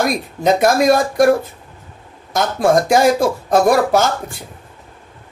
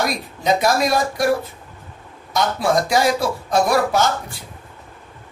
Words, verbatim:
આવી નકામી વાત કરો છો? આત્મહત્યા એ તો અઘોર પાપ છે.